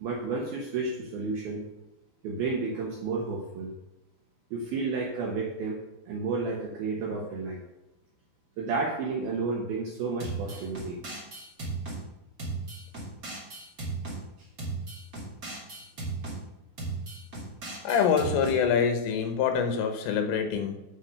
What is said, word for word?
But once you switch to solution, your brain becomes more hopeful. You feel like a victim and more like a creator of your life. So that feeling alone brings so much positivity. I have also realized the importance of celebrating